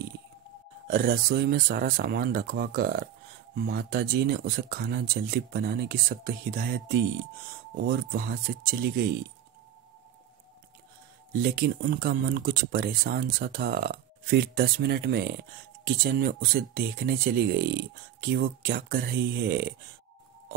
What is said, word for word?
रसोई में सारा सामान रखवा कर माताजी ने उसे खाना जल्दी बनाने की सख्त हिदायत दी और वहां से चली गई। लेकिन उनका मन कुछ परेशान सा था। फिर दस मिनट में किचन में उसे देखने चली गई कि वो क्या कर रही है